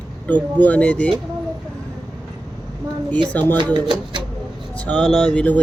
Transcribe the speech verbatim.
డబ్బు అనేది ఈ సమాజంలో చాలా విలువ